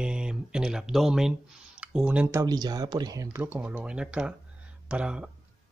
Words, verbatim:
eh, en el abdomen, una entablillada, por ejemplo, como lo ven acá, para